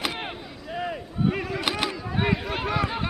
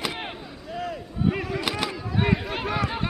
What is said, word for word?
He's